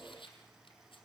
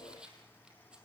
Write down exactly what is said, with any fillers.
(no speech)